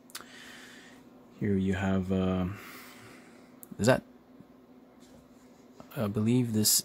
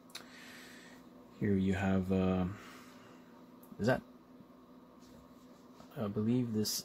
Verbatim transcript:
Here you have, uh, is that, I believe this